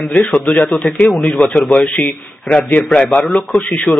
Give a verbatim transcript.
কেন্দ্রে সদ্যজাত থেকে উনিশ বছর বয়সী রাজ্যের প্রায় বারো লক্ষ শিশুর